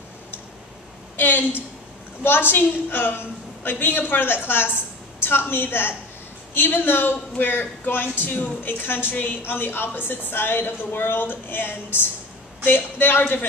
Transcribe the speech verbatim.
And watching, um, like being a part of that class taught me that even though we're going to a country on the opposite side of the world and they, they are different,